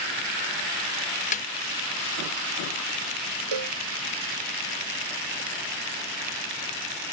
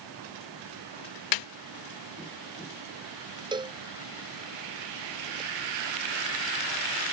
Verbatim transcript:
(no speech)